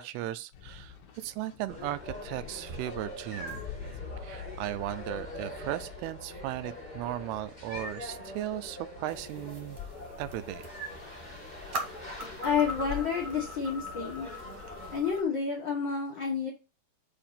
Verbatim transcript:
Architectures, it's like an architect's fever dream. I wonder if residents find it normal or still surprising every day. I've wondered the same thing. When you live among